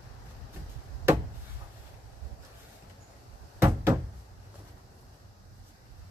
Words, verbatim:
(no speech)